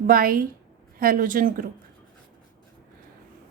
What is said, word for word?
by halogen group.